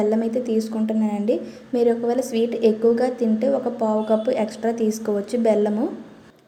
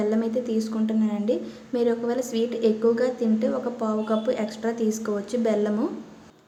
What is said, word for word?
బెల్లం అయితే తీసుకుంటున్నానండి. మీరు ఒకవేళ స్వీట్ ఎక్కువగా తింటే ఒక పావు కప్పు ఎక్స్ట్రా తీసుకోవచ్చు బెల్లము.